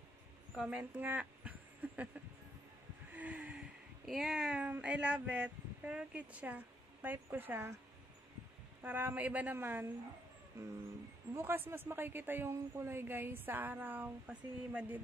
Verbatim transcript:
Comment nga. Yan. I love it. Pero cute siya. Type ko siya. Para maiba naman. Hmm. Bukas mas makikita yung kulay guys sa araw. Kasi madilim.